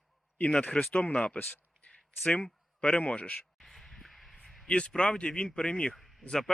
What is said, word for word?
і над хрестом напис «Цим переможеш». І справді він переміг. За